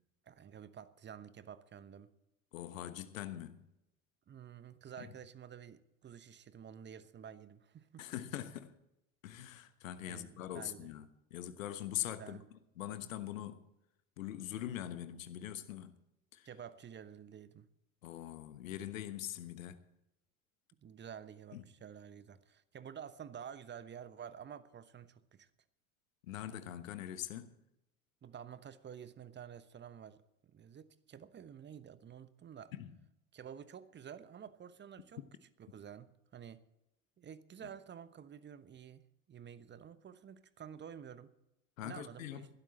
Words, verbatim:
Kanka bir patlıcanlı kebap gömdüm. Oha cidden mi? Hmm, kız arkadaşıma da bir kuzu şiş yedim. Onun da yarısını ben yedim. Kanka Yani yazıklar olsun güzeldi. ya. Yazıklar olsun bu saatte Güzeldi. bana cidden bunu bu zulüm yani benim için biliyorsun değil mi? Kebapçı Celal'de yedim. Oo yerinde yemişsin bir de. Güzeldi, kebapçı Celal'de güzel. Ya burada aslında daha güzel bir yer var ama porsiyonu çok küçük. Nerede kanka neresi? Bu Damlataş bölgesinde bir tane restoran var. Lezzet kebap evi mi neydi, adını unuttum da. Kebabı çok güzel ama porsiyonları çok küçük be kuzen. Hani e, güzel, tamam, kabul ediyorum, iyi. Yemeği güzel ama porsiyonu küçük kanka, doymuyorum. Ne Kanka anladım? şey Beş, yok.